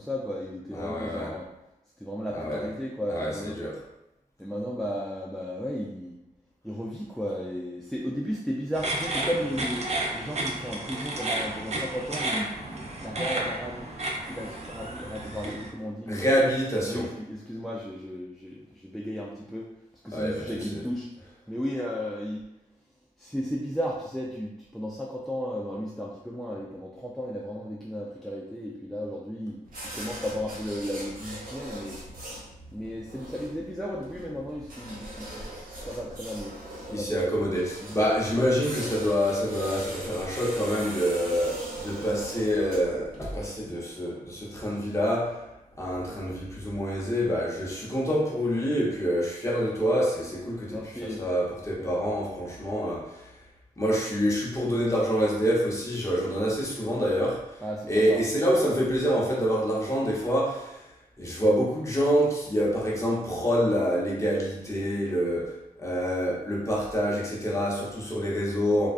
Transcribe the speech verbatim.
Ça, quoi, il était ah, vraiment, ouais, genre, ouais. C'était vraiment la précarité, ah, quoi. Ah, ouais, c'était dur. Et maintenant, bah, bah ouais, il, il revit, quoi. Et c'est, au début, c'était bizarre. C'est comme les, les gens qui sont en prison pendant cinquante ans, ils ont réhabilitation. Excuse-moi, je, je, je, je bégaye un petit peu, parce que c'est ouais, un sujet qui me touche. Mais oui, euh, il, c'est, c'est bizarre, tu sais, tu, tu, pendant cinquante ans, euh, lui c'était un petit peu moins, pendant trente ans, il a vraiment vécu dans la précarité, et puis là, aujourd'hui, il commence à avoir un peu le, la vision, mais, mais c'est, ça faisait bizarre au début, mais maintenant, il, il, ça va très bien. Il s'est accommodé. Bah, j'imagine que ça doit, ça doit, ça doit faire un choc quand même de, de, passer, euh, de passer de ce, de ce train de vie-là à un train de vie plus ou moins aisé. Bah, je suis content pour lui et puis euh, je suis fier de toi. C'est, c'est cool que tu aies pu faire ça pour tes parents, franchement. Euh, moi, je suis, je suis pour donner de l'argent à S D F aussi. J'en donne assez souvent d'ailleurs. Ah, et, et c'est là où ça me fait plaisir en fait d'avoir de l'argent des fois. Et je vois beaucoup de gens qui, euh, par exemple, prônent la, l'égalité, le, euh, le partage, et cetera, surtout sur les réseaux.